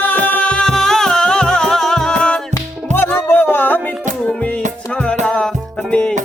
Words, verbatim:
বলবো আমি তুমি ছাড়া নেই।